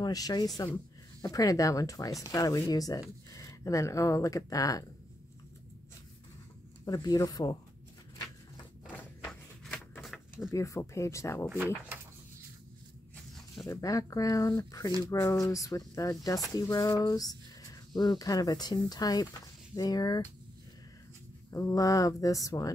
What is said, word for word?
I want to show you some. I printed that one twice. I thought I would use it. And then, oh, look at that. What a beautiful, what a beautiful page that will be. Another background, pretty rose with the dusty rose. Ooh, kind of a tintype there. I love this one.